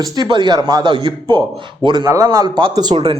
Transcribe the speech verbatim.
திருஷ்டி பரிகார மாதம் இப்போ ஒரு நல்ல நாள் பார்த்து சொல்றேன்.